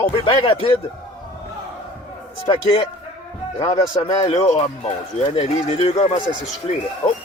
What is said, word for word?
tombé bien rapide. Petit paquet. Renversement, là. Oh mon Dieu, analyse. Les deux gars commencent à s'essouffler, là. Oh,